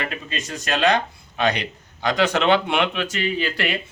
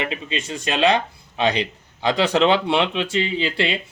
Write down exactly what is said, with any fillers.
Certifications याला आहेत. आता सर्वात महत्त्वाची येते